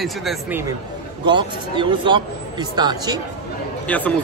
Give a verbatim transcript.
Neću da snimim. Gox i uzeo pistaći. Ja sam